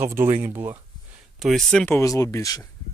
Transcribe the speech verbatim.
в долині була. Тобто з цим повезло більше.